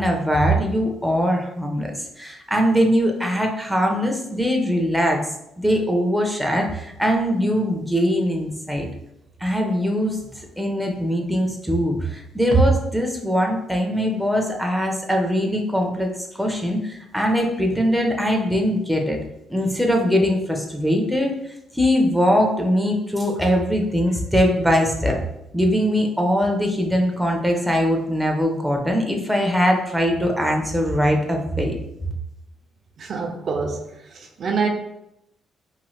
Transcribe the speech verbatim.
aware, you are harmless. And when you act harmless, they relax, they overshare, and you gain insight. I have used in it meetings too. There was this one time my boss asked a really complex question and I pretended I didn't get it. Instead of getting frustrated, he walked me through everything step by step, giving me all the hidden context I would never gotten if I had tried to answer right away. Of course. And I